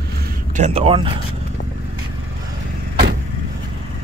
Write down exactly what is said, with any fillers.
Tent on.